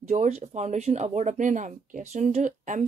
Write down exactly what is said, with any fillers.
George foundation award अपने नाम किया। सुरेंद्र एम